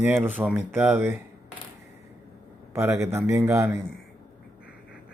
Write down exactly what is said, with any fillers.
compañeros o amistades para que también ganen.